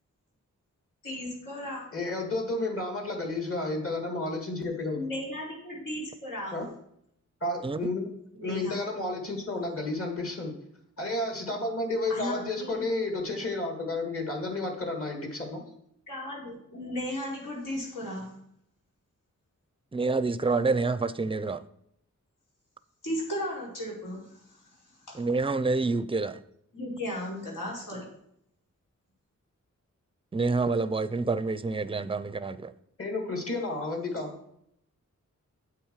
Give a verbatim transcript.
తీసుకోరా. ఏ వద్దు వద్దు మేము రామట్లా గలీజ్ గా ఇంతగానో ఆలోచించి చెప్పినావు. నేనది కూడా తీసుకురా. నువ్వు ఇంతగానో ఆలోచించినావు, నాకు గలీజ్ అనిపిస్తుంది. అరే సీతాబాద్ మండి పోయి దావత్ చేసుకొని ఇటు వచ్చేసి అందరినీ పట్టుకురా నా ఇంటికి. సమ కాదు, నేహాని కూడా తీసుకురా. నేహా తీసుకురా అంటే నేహా ఫస్ట్ ఇండియాకి రా. తీసుకురా వచ్చాడు ఇప్పుడు. నేహా ఉన్నది యూకేలా. యూకే అవును కదా, సారీ. నేహా వాళ్ళ బాయ్ ఫ్రెండ్ పర్మిషన్ ఎట్లా అంటే అందుకే రాదు. నేను క్రిస్టియన్ అవంతిక.